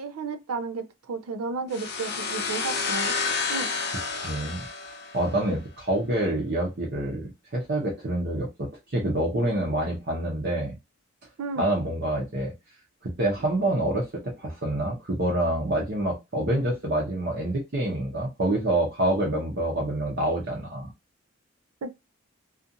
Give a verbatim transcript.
해냈다는 게 더 대단하게 느껴지기도 하고. 네. 아, 나는 이렇게 가오갤 이야기를 세세하게 들은 적이 없어. 특히 그 너구리는 많이 봤는데 음, 나는 뭔가 이제 그때 한 번 어렸을 때 봤었나? 그거랑 마지막 어벤져스 마지막 엔드게임인가? 거기서 가오갤 멤버가 몇 명 나오잖아.